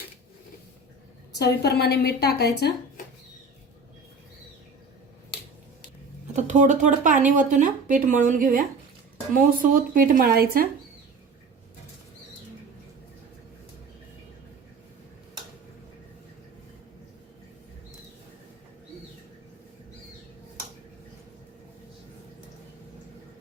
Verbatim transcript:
चवीप्रमाणे मीठ टाकायचं. आता थोडं थोडं पाणी ओतून पीठ मळून घेऊया. मऊसूत पीठ मळायचं.